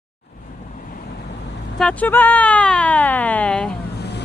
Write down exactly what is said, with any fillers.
자, 출발!